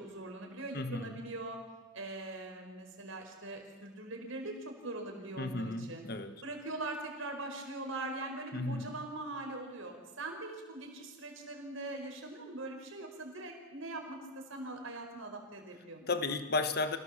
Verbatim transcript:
zorlanabiliyor, Hı hı. yıpranabiliyor. Eee, mesela, işte, sürdürülebilirlik çok zor olabiliyor Hı onlar hı. için. Evet. Bırakıyorlar, tekrar başlıyorlar. Yani, böyle Hı bir hı. bocalanma hâli oluyor. Sende hiç bu geçiş süreçlerinde yaşanıyor mu böyle bir şey yoksa direkt ne yapmak istesen ha hayatına adapte edebiliyor musun? Tabii, ilk başlarda